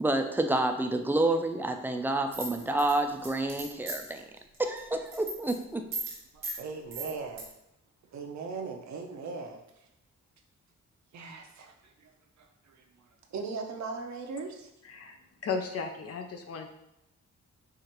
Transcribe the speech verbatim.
But to God be the glory. I thank God for my Dodge Grand Caravan. Amen. Amen and amen. Yes. Any other moderators? Coach Jackie, I just want to